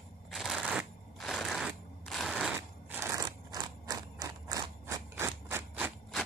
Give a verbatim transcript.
(no speech)